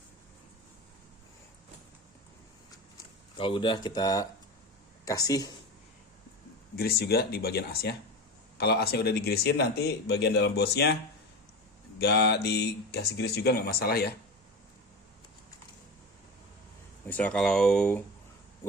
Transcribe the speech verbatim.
Kalau udah kita kasih grease juga di bagian asnya. Kalau asnya udah digrisin, nanti bagian dalam bosnya gak dikasih grease juga nggak masalah ya. Misal kalau